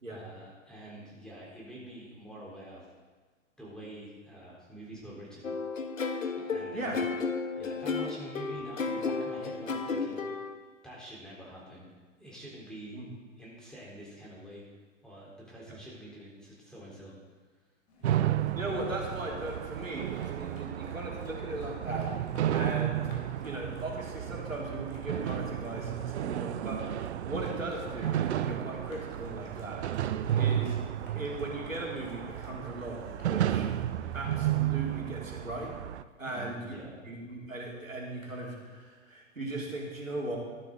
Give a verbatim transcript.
Yeah. Uh, and yeah, it made me more aware of the way uh, movies were written. And yeah. yeah, if I'm watching a movie now, in the back of my head, I'm thinking, that should never happen. It shouldn't be in, set in this kind of way, or the person shouldn't be doing so and so. You know what? That's why, for me, you kind of look at it like that. And you know, obviously, sometimes you give writing license, but what it does do, if you're quite critical like that, is it, when you get a movie that comes along, which absolutely gets it right, and you, you and, it, and you kind of you just think, do you know what?